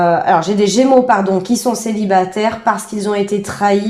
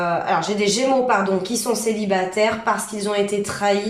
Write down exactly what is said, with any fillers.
Euh, alors j'ai des Gémeaux pardon qui sont célibataires parce qu'ils ont été trahis